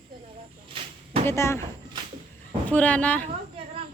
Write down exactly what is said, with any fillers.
এটা পুরানা